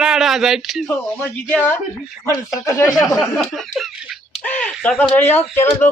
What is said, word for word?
રાડા side તો અમે જીત્યા અને સકસ સકસ ચેલેન્જ